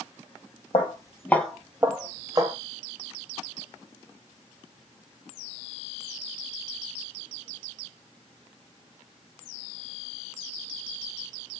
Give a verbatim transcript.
(no speech)